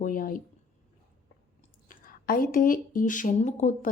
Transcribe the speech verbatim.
పోయాయి. అయితే ఈ షణ్ముఖోత్పత్తి